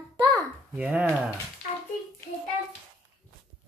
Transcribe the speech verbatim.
아빠. Yeah. 아직 배달